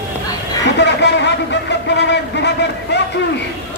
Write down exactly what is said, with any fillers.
সুতরাং দু হাজার পঁচিশ